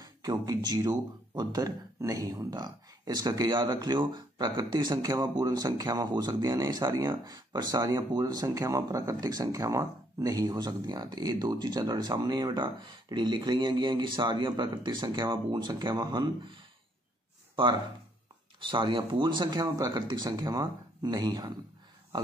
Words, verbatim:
क्योंकि जीरो उधर नहीं हुंदा। इस करके याद रख लियो प्राकृतिक संख्यावां पूर्ण संख्यावां हो सकदियां ने सारियां, पर सारियां पूर्ण संख्यावां प्राकृतिक संख्यावां नहीं हो सकदियां। ते ये दो चीज़ां तुहाडे सामने है बेटा जिहड़ी लिख लईआं गईआं कि सारियां प्राकृतिक संख्यावां पूर्ण संख्यावां हन, पर सारियां पूर्ण संख्यावां प्राकृतिक संख्यावां नहीं हन।